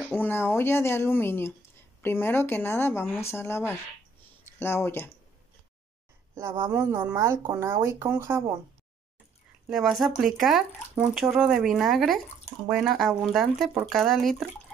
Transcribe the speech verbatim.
Una olla de aluminio. Primero que nada vamos a lavar la olla. Lavamos normal con agua y con jabón. Le vas a aplicar un chorro de vinagre, bueno, abundante por cada litro.